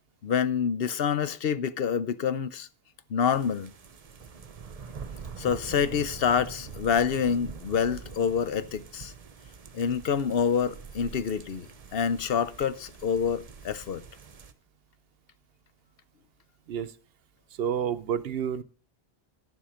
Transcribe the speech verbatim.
When dishonesty bec- becomes normal, society starts valuing wealth over ethics, income over integrity, and shortcuts over effort. Yes. So, but you